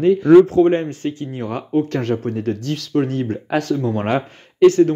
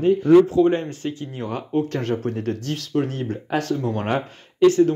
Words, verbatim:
Le problème, c'est qu'il n'y aura aucun japonais de disponible à ce moment-là, et c'est donc